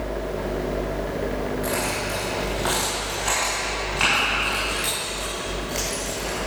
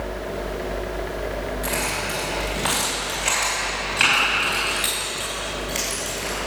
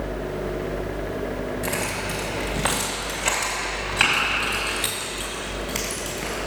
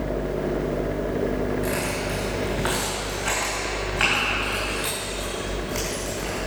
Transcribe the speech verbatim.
(no speech)